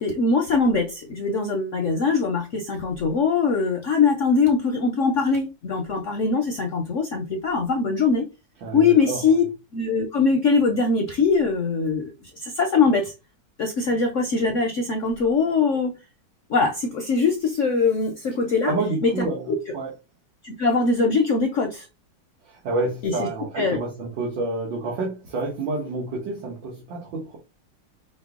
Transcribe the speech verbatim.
Et moi, ça m'embête. Je vais dans un magasin, je vois marqué cinquante euros, heu: «Ah mais attendez, on peut r on peut en parler». Ben, on peut en parler, non, c'est cinquante euros, ça me plaît pas, au revoir, bonne journée. Ah «Oui, mais d'accord, ouais. si, heu, comme quel est votre dernier prix?» heu, ç ça, ça m'embête. Parce que ça veut dire quoi? Si je l'avais acheté cinquante euros, voilà, c'est p c'est juste ce ce Ah côté-là, moi du mais tu coup, as heu ouais. tu peux avoir des objets qui ont des cotes Ah ouais, c'est et c'est ça, en fait, heu, moi ça me pose, heu donc en fait, c'est vrai que moi de mon côté, ça me pose pas trop de pro